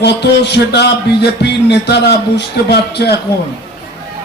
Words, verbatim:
কত সেটা বিজেপির নেতারা বুঝতে পারছে এখন।